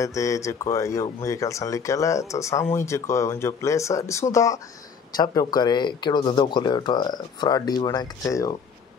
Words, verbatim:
जेको आहे इहो मुंहिंजे ख़्याल सां लिकियलु आहे त साम्हूं ई जेको आहे मुंहिंजो प्लेस आहे ॾिसूं था छा पियो करे कहिड़ो धंधो खोले वेठो आहे फ्रॉड डी बणाए किथे जो